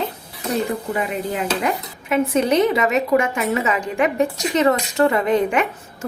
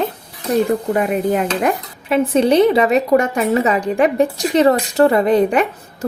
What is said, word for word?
ಇದು ಕೂಡ ರೆಡಿ ಆಗಿದೆ ಫ್ರೆಂಡ್ಸ್. ಇಲ್ಲಿ ರವೆ ಕೂಡ ತಣ್ಣಗಾಗಿದೆ, ಬೆಚ್ಚಗಿರುವಷ್ಟು ರವೆ ಇದೆ.